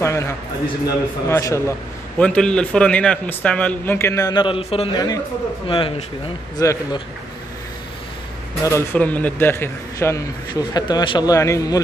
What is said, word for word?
منها هذه جبناها من فرنسا ما شاء الله. وانتم الفرن هناك مستعمل، ممكن نرى الفرن يعني؟ أيوة تفضل تفضل. ما في مشكله. جزاك الله خير. نرى الفرن من الداخل عشان نشوف حتى ما شاء الله يعني